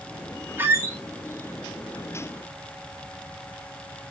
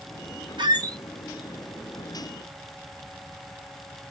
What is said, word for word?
(no speech)